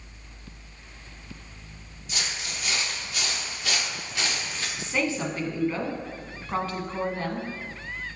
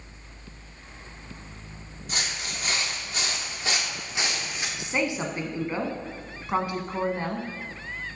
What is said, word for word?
Say something, Udo, prompted Coronel.